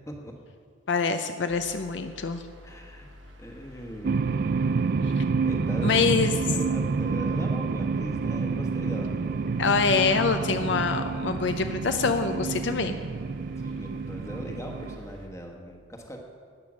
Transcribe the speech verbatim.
Parece, parece muito. E Mas tal, ela é ótima atriz, né? Eu gostei dela. ela é, ela tem uma, uma boa interpretação, eu gostei também. Muito, muito. Mas era legal o personagem dela, né? Casca...